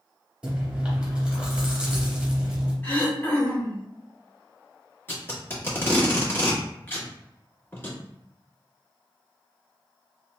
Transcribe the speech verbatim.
(no speech)